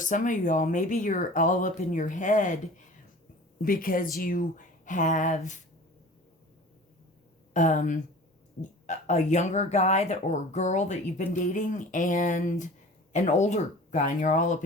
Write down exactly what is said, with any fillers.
some of y'all, maybe you're all up in your head because you have um, a younger guy that or girl that you've been dating and an older guy, and you're all up